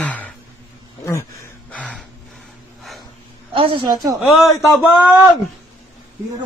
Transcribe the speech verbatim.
Ah, sa sulat, Cok. Ay, tabang!